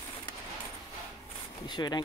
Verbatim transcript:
You sure it ain't